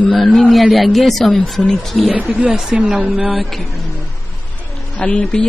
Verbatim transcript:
Nini hali ya gesi wamemfunikia. Nilipigiwa simu na mume wake. Alinipigia